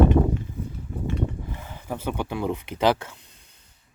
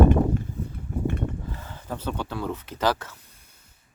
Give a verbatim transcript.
Tam są potem mrówki, tak?